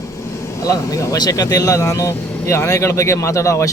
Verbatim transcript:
ಅಲ್ಲ, ನೀವು ಅವಶ್ಯಕತೆ ಇಲ್ಲ. ನಾನು ಈ ಆನೆಗಳ ಬಗ್ಗೆ ಮಾತಾಡೋ ಅವಶ್ಯಕತೆ